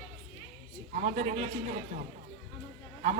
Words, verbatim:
আমাদের এগুলো চিন্তা করতে হবে। আমরা